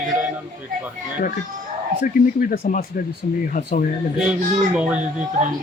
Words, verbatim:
ਜਿਹੜਾ ਇਹਨਾਂ ਨੂੰ ਫੀਟ ਕਰਕੇ ਸਰ ਕਿੰਨੇ ਕੁ ਵਜੇ ਦਾ ਸਮਾਂ ਸੀਗਾ ਜਿਸ ਸਮੇਂ ਹਾਦਸਾ ਹੋਇਆ? ਲੱਗਾ ਨੌ ਵਜੇ ਦੇ ਕਰੀਬ